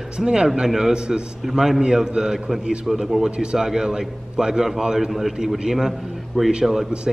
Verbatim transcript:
Something I, I noticed is it reminded me of the Clint Eastwood like World War Two saga, like Flags of Our Fathers and Letters to Iwo Jima, mm-hmm. where you show like the same